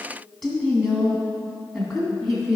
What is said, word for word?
Didn't he know, and couldn't he feel